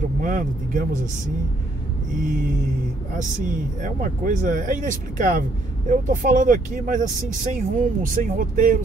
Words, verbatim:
humano, digamos assim. E assim, é uma coisa, é inexplicável. Eu tô falando aqui, mas assim, sem rumo, sem roteiro,